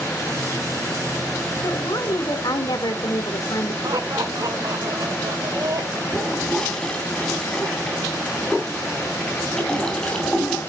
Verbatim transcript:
Why is it I've never been able to find the